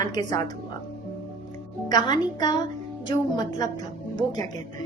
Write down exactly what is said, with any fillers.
के साथ हुआ। कहानी का जो मतलब था वो क्या कहता है,